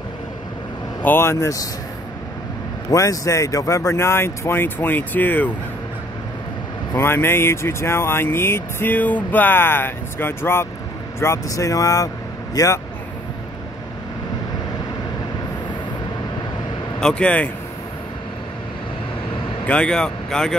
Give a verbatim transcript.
On this Wednesday, November ninth, twenty twenty-two, for my main YouTube channel, I need to buy. It's gonna drop, drop the signal out. Yep. Okay. Gotta go. Gotta go.